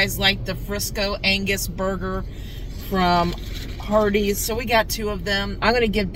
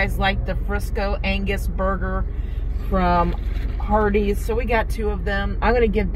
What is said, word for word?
guys like the Frisco Angus burger from Hardee's, so we got two of them. I'm gonna give